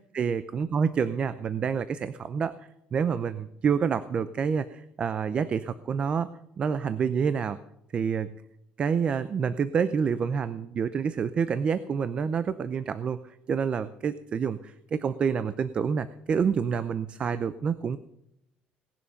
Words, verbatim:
Thì cũng coi chừng nha, mình đang là cái sản phẩm đó, nếu mà mình chưa có đọc được cái, a, ờ, giá trị thật của nó, nó là hành vi như thế nào, thì, ờ, cái, a, nền kinh tế dữ liệu vận hành dựa trên cái sự thiếu cảnh giác của mình á, nó rất là nghiêm trọng luôn. Cho nên là cái sử dụng cái công ty nào mình tin tưởng nè, cái ứng dụng nào mình xài được nó cũng